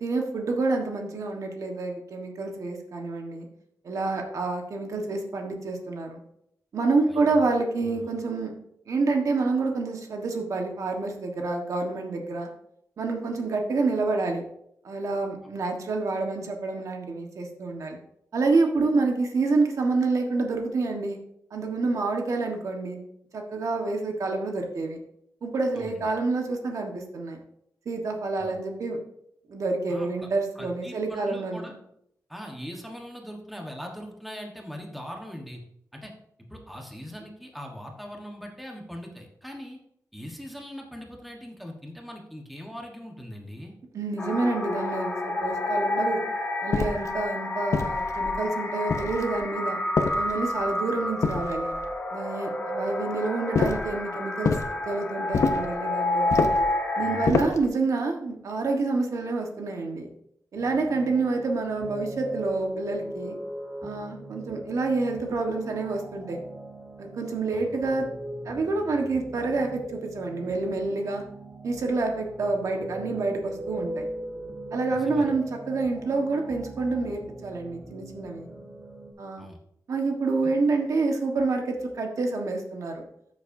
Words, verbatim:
తినే ఫుడ్ కూడా అంత మంచిగా ఉండట్లేదు. అవి కెమికల్స్ వేసి కానివ్వండి, ఇలా ఆహ్, కెమికల్స్ వేసి పండించేస్తున్నారు. మనం కూడా నిజంగా. వాళ్ళకి హ్మ్. కొంచెం ఏంటంటే, మనం కూడా కొంచెం శ్రద్ధ చూపాలి. ఫార్మర్స్ దగ్గర, గవర్నమెంట్ దగ్గర మనం కొంచెం గట్టిగా నిలబడాలి. అలా నేచురల్ వాడమని చెప్పడం లాంటివి చేస్తూ ఉండాలి. అలాగే ఇప్పుడు మనకి సీజన్‌కి సంబంధం లేకుండా దొరుకుతాయండి. అంతకుముందు మామిడికాయలనుకోండి, చక్కగా వేసవి కాలంలో దొరికేవి. ఇప్పుడసలు ఏ అవునండి. కాలంలో చూసినా కనిపిస్తున్నాయి. సీతాఫలాలని చెప్పి ఆ! దొరికేవి ప్ర వింటర్స్‌లోని, ప్రతి పండ్లు చలికాలంలోని. కూడా ఆ! ఏ సమయంలోనో దొరుకుతున్నాయి. అవెలా దొరుకుతున్నాయంటే మరీ దారుణమండి. అంటే ఇప్పుడు ఆ సీజన్‌కి, ఆ వాతావరణం బట్టే అవి పండుతాయి. కానీ ఏ సీజన్‌లోనే పండిపోతున్నాయంటే ఇంక అవి తింటే మనకి ఇంకేం ఆరోగ్యం ఉంటుందండి? హ్మ్. నిజమేనండి. దానిలో అసలు పోషకాలుండవు. మళ్ళీ ఎంత ఎంత కెమికల్స్ ఉంటాయో తెలీదు దాని మీద. అవి మళ్ళీ చాలా దూరం నుంచి రావాలి. దాయి అవి నిల్వ ఉండటానికి ఎన్ని కెమికల్స్ చల్లుతుంటారో ఇవన్నీ దాంట్లో. దీనివల్ల నిజంగా ఆరోగ్య సమస్యలనేవి వస్తున్నాయండి. ఇలానే కంటిన్యూ అయితే మన భవిష్యత్తులో పిల్లలకి ఆహ్, కొంచెం ఇలాగే హెల్త్ ప్రాబ్లమ్స్ అనేవి వస్తుంటాయి. కొంచెం లేట్‌గా అవి కూడా మనకి త్వరగా ఎఫెక్ట్ చూపించవండి. మెల్లి మెల్లిగా ఫ్యూచర్‌లో ఎఫెక్ట్ బయటకి అన్నీ బయటకొస్తూ ఉంటాయి. అలా కాకుండా మనం నిజమేనండి. చక్కగా ఇంట్లో కూడా పెంచుకోవడం నేర్పించాలండి చిన్న చిన్నవి. ఆ! అవును. మనకిప్పుడు ఏంటంటే సూపర్ మార్కెట్స్‌లో కట్ చేసి అమ్మేస్తున్నారు.